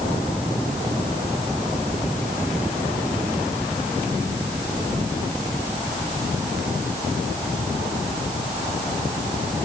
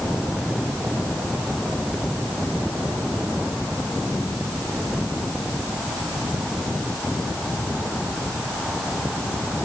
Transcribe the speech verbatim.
(no speech)